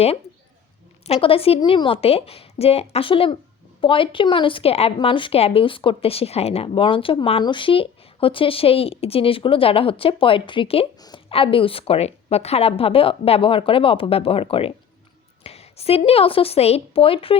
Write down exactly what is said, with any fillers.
এক কথায় সিডনির মতে যে আসলে পোয়েট্রি মানুষকে মানুষকে অ্যাবিউজ করতে শেখায় না, বরঞ্চ মানুষই হচ্ছে সেই জিনিসগুলো যারা হচ্ছে পোয়েট্রিকে অ্যাবিউজ করে বা খারাপভাবে ব্যবহার করে বা অপব্যবহার করে। Sydney also said poetry